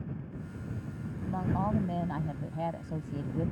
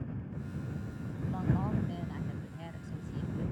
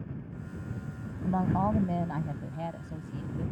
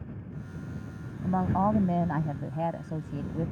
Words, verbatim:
Among all the men I had had associated with